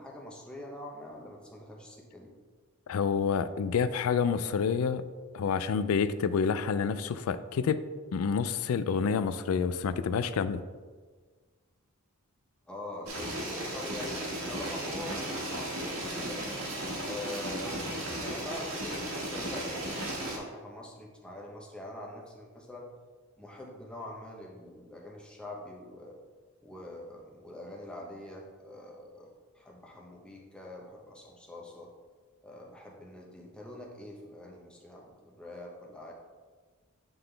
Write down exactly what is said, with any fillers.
حاجة مصرية نوعا ما ولا بس ما دخلش السكة دي؟ هو جاب حاجة مصرية. هو عشان بيكتب ويلحن لنفسه فكتب نص الأغنية مصرية بس ما كتبهاش كاملة. اه طيب طب يعني طالما هو مش مصري، آه انا بشجع ان انت تسمع مصري، تسمع اغاني مصري. يعني انا عن نفسي مثلا محب نوعا ما للاغاني الشعبي و... و... والاغاني العاديه. آه بحب حمو بيكا، بحب عصام صاصه، آه بحب الناس دي. انت لونك ايه في الاغاني المصريه عامه؟ الراب ولا عادي؟